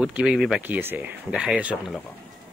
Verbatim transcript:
বহুত কিবা কিবি বাকি আছে দেখাই আছো আপোনালোকক